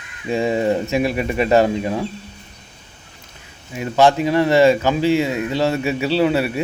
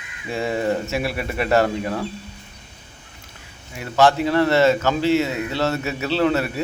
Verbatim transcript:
செங்கல் கட்டு கட்ட ஆரம்பிக்கணும். இது பார்த்திங்கன்னா இந்த கம்பி இதில் வந்து கிரில் ஒன்று இருக்குது.